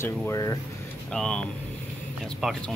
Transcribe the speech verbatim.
everywhere. Um, it has pockets on